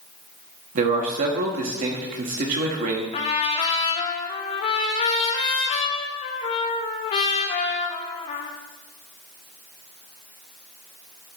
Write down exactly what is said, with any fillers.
There are several distinct constituent rings.